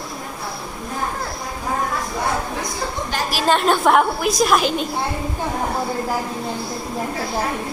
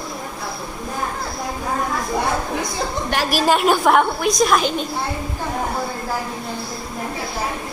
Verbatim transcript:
Daging na na pa ako po shining.